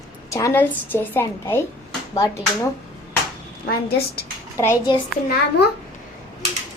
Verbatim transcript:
Channels చేసే ఉంటాయి, but you know మనం జస్ట్ ట్రై చేస్తున్నాము.